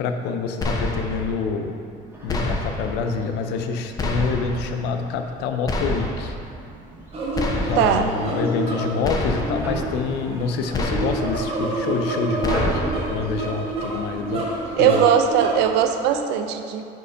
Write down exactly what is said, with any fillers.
para quando você está pretendendo vir para cá para Brasília, mas a gente tem um evento chamado Capital Moto Week. Tá. É um evento de motos e tal, mas tem, não sei se você gosta desse tipo de show, de show de rock, para deixar uma coisa mais boa. Eu gosto, eu gosto bastante de